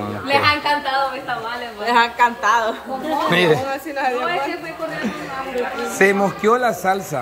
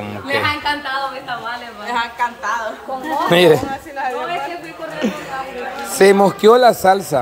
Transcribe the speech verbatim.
Les ha encantado esta vale, va. Les ha encantado. Mire. No, es que fui corriendo. Se mosqueó la salsa.